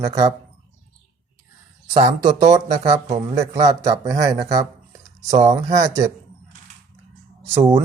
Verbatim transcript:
นะครับสามตัวโต๊ดนะครับผมเลขคลาดจับไปให้นะครับสอง ห้า เจ็ด ศูนย์